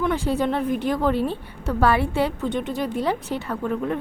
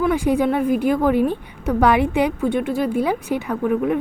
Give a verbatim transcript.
কোনো সেই জন্য ভিডিও করিনি। তো বাড়িতে পুজো টুজো দিলাম সেই ঠাকুরগুলো